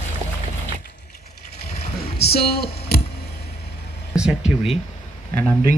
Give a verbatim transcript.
So, Seth Theory, and I'm doing